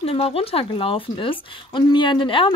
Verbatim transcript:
immer runtergelaufen ist und mir in den Ärmel